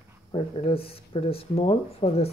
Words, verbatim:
but it is pretty small for this